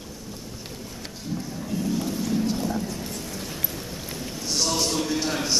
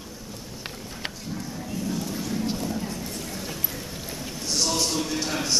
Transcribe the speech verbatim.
This also many times